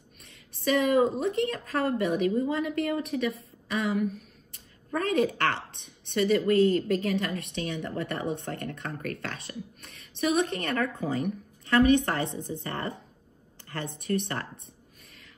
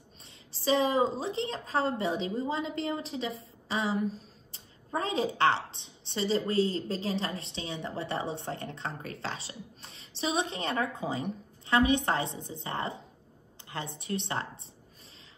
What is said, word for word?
So looking at probability, we want to be able to def um, write it out so that we begin to understand that what that looks like in a concrete fashion. So looking at our coin, how many sides does this have? It has two sides.